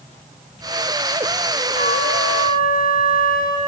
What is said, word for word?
(no speech)